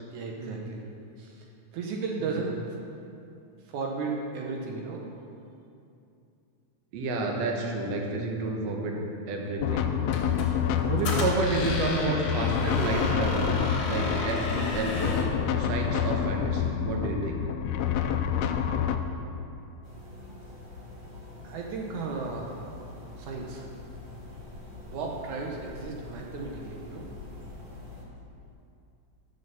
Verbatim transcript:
Yeah, exactly. Physical doesn't forbid everything, you know. Yeah, that's true. Like physics don't forbid everything. Moving forward, we will talk about faster flight travel, like F F, science or fantasy. What do you think? I think uh, science. Warp drives exist mathematically, you know.